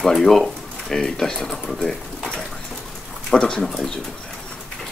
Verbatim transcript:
配りをいたしたところでございます。私の方は以上でございます。